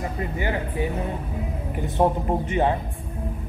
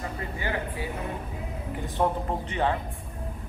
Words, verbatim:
Na primeira queima, que ele solta um pouco de ar.